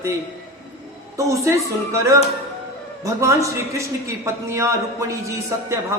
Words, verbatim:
तो उसे सुनकर भगवान श्री कृष्ण की पत्नियां रुक्मिणी जी, सत्यभामा